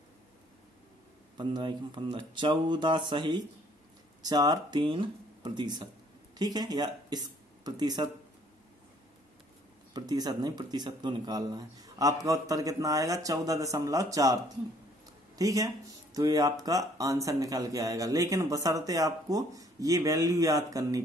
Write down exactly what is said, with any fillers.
पंद्रह एकम पंद्रह, चौदह सही चार तीन प्रतिशत। ठीक है, या इस प्रतिशत प्रतिशत नहीं प्रतिशत को निकालना है। आपका उत्तर कितना आएगा? चौदह दशमलव चार तीन। ठीक है, तो ये आपका आंसर निकल के आएगा, लेकिन बशर्ते आपको ये वैल्यू याद करनी